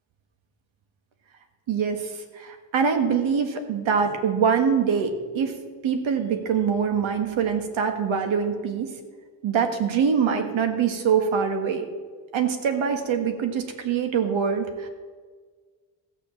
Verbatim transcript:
Yes, and I believe that one day, if people become more mindful and start valuing peace, that dream might not be so far away. And step by step, we could just create a world